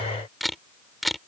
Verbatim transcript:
(no speech)